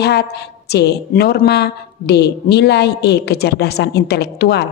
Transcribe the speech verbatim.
C. Norma. D. Nilai. E. Kecerdasan intelektual.